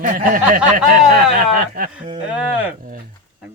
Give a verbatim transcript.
เออ